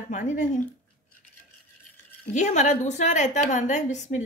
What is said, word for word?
बिस्मिल्लाहिर्रहमानिर्रहीम। ये हमारा दूसरा रायता बन रहा है। बिस्मिल्लाह।